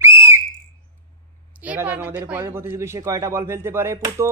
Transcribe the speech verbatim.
দেখা যাক আমাদের পরের প্রতিযোগী সে কয়টা বল ফেলতে পারে। প্রথম